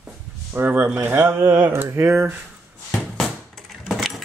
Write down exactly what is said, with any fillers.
wherever I may have it or here.